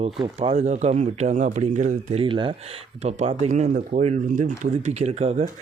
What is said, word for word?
பாதுகாக்காமல் விட்டாங்க அப்படிங்கிறது தெரியல. இப்போ பார்த்திங்கன்னா இந்த கோயில் வந்து புதுப்பிக்கிறதுக்காக